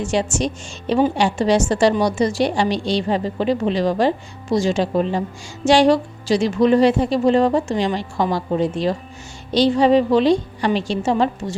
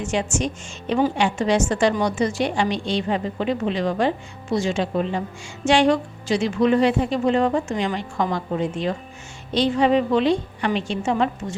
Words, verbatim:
যাচ্ছি এবং এত ব্যস্ততার মধ্যেও যে আমি এইভাবে করে ভোলে বাবার পুজোটা করলাম। যাই হোক, যদি ভুল হয়ে থাকে ভোলে বাবা তুমি আমায় ক্ষমা করে দিও, এইভাবে বলেই আমি কিন্তু আমার পুজো